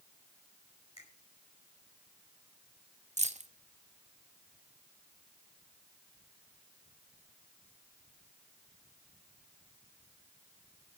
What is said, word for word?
(no speech)